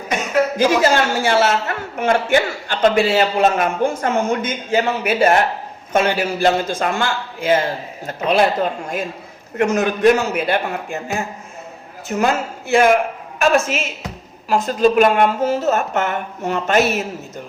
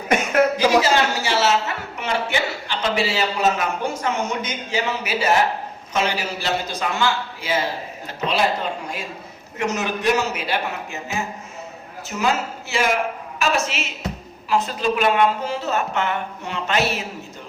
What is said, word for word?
Jadi jangan menyalahkan pengertian apa bedanya pulang kampung sama mudik. Ya emang beda. Kalau dia bilang itu sama, ya nggak tahu lah itu orang lain. Tapi menurut gue emang beda pengertiannya. Cuman ya apa sih maksud lu pulang kampung tuh apa? Mau ngapain gitu loh.